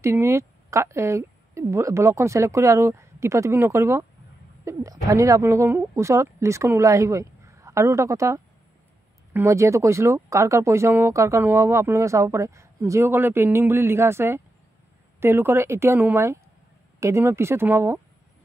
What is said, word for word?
तीन minute ब्लकखन select कर टिपा टिपि नकर फाइनेली आपलोকৰ ওচৰত লিষ্টখন ওলাই আহিবই। আৰু এটা কথা মই যেহেতু কৈছিলোঁ কাৰ কাৰ পইচা হ'ব কাৰ কাৰ নোহাব আপোনালোকে চাব পাৰে। যিসকলে পেণ্ডিং বুলি লিখা আছে তেওঁলোকৰ এতিয়া নোমায়, কেইদিনমান পিছত সোমাব।